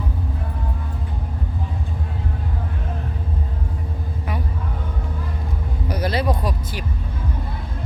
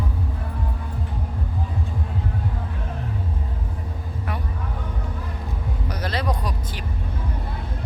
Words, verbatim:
เอ้าเปิดก็เลยบ่ครบชิป